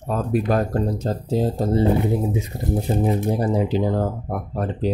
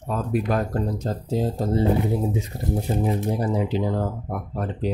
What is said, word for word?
आप भी बाय करना चाहते हैं तो लिंक डिस्क्रिप्शन में मिल जाएगा। Ninety nine R P M